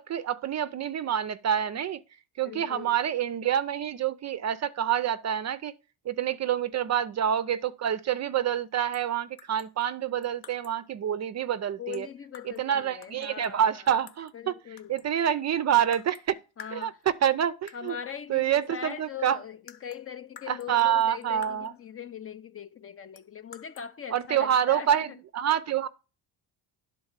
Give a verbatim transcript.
की अपनी अपनी भी मान्यता है नहीं, क्योंकि बिल्कुल। हमारे इंडिया में ही जो कि ऐसा कहा जाता है ना कि इतने किलोमीटर बाद जाओगे तो कल्चर भी बदलता है, वहाँ के खान पान भी बदलते हैं, वहाँ की बोली भी बदलती है। बोली भी इतना बदलती है, रंगीन है हाँ। भाषा बिल्कुल। इतनी रंगीन भारत है हाँ, है ना। हमारा ही तो देश ये तो ऐसा सब है तो का जो कई तरीके के लोग और हाँ कई तरीके की हाँ। चीजें मिलेंगी देखने करने के लिए, मुझे काफी और अच्छा लगता त्योहारों का ही, है। हाँ त्योहार